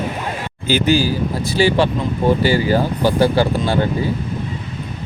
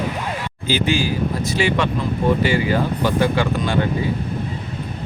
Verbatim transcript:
ఇది Machilipatnam port area కొత్తగా కడుతున్నారండి.